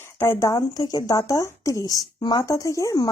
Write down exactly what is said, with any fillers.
তাই দান থেকে দাতা ত্রিশ, মাতা থেকে